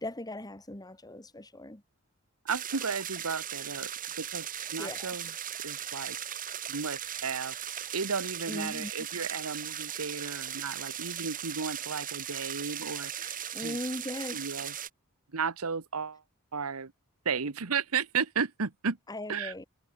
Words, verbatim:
definitely got to have some nachos for sure. I'm glad you brought that up because nachos yeah. is like must have. It don't even mm-hmm. matter if you're at a movie theater or not. Like even if you're going to like a game or mm-hmm. yes, nachos are, are safe. I agree.